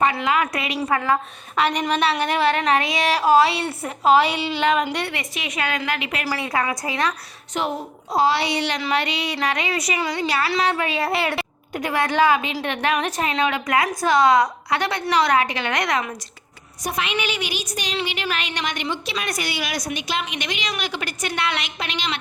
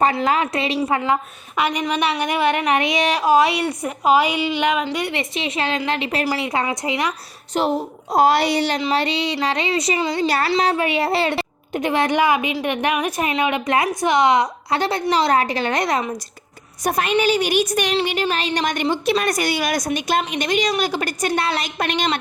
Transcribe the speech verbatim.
பண்ணலாம், ட்ரேடிங் பண்ணலாம். And then வந்து அங்கே வர நிறைய ஆயில்ஸ் ஆயிலில் வந்து வெஸ்ட் ஏஷியாவிலேருந்து தான் டிபெண்ட் பண்ணியிருக்காங்க சைனா. ஸோ ஆயில் அந்த மாதிரி நிறைய விஷயங்கள் வந்து மியான்மார் வழியாக எடுத்துகிட்டு வரலாம் அப்படின்றது தான் வந்து சைனாவோட பிளான். ஸோ அதை பற்றின ஒரு ஆர்டிக்கலில் தான் இதை அமைஞ்சிருக்கு. So finally we reach the end. Video இந்த மாதிரி முக்கியமான செய்திகளோடு சந்திக்கலாம். இந்த வீடியோ உங்களுக்கு பிடிச்சிருந்தா லைக் பண்ணுங்கள்.